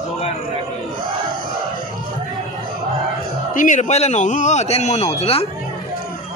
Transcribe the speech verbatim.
तिमीहरू पहिला नुहाउनु हो, त्यहाँदेखि म नुहाउँछु ल।